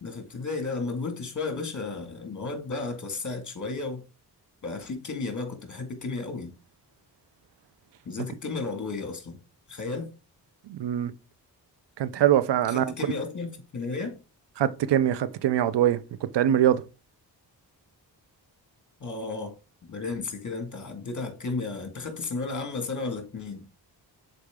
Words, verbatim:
ده في ابتدائي. لا لما كبرت شوية يا باشا المواد بقى اتوسعت شوية، وبقى في الكيمياء بقى، كنت بحب الكيمياء قوي، بالذات الكيمياء العضوية أصلا. تخيل. امم كانت حلوة فعلا. أنا خدت كنت كيمياء أصلا في الثانوية. خدت كيمياء خدت كيمياء عضوية، كنت علم رياضة. اه برنس كده، انت عديت على الكيمياء. انت خدت الثانوية العامة سنة ولا اتنين؟